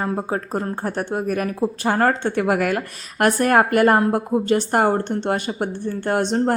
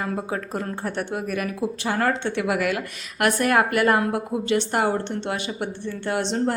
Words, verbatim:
आंबा कट करून खातात वगैरे आणि खूप छान वाटतं ते बघायला. असंही आपल्याला आंबा खूप जास्त आवडतो तो अशा पद्धतीने. तर अजून